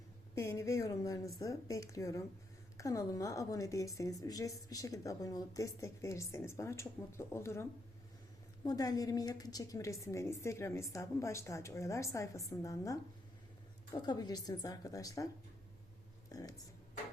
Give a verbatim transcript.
Beğeni ve yorumlarınızı bekliyorum. Kanalıma abone değilseniz ücretsiz bir şekilde abone olup destek verirseniz bana çok mutlu olurum. Modellerimin yakın çekim resimlerini Instagram hesabım Baş Tacı Oyalar sayfasından da bakabilirsiniz arkadaşlar. Evet.